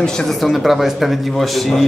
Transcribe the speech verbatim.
Oczywiście ze strony Prawa i Sprawiedliwości